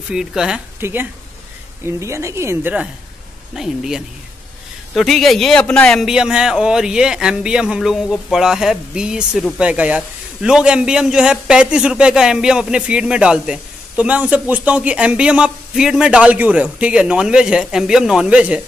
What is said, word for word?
Feet का है, ठीक है। इंडियन है कि इंदिरा है? नहीं, इंडियन ही है। तो ठीक है, ये अपना एमबीएम है और ये एमबीएम हम लोगों को पड़ा है बीस रुपए का। यार लोग एमबीएम जो है पैंतीस रुपए का एमबीएम अपने फीड में डालते हैं, तो मैं उनसे पूछता हूँ कि एमबीएम आप फीड में डाल क्यों रहे हो? ठीक है, नॉनवेज है, एमबीएम नॉनवेज है,